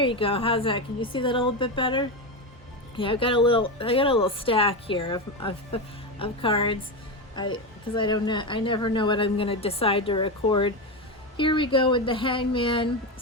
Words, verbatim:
There you go. How's that? Can you see that a little bit better? Yeah, I've got a little, I got a little stack here of, of, of cards. I, because I don't know, I never know what I'm going to decide to record. Here we go with the Hangman.